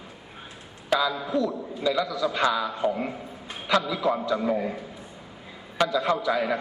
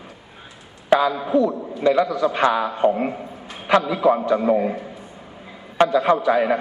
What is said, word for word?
การพูดในรัฐสภาของท่านนิกร จำนงท่านจะเข้าใจนะ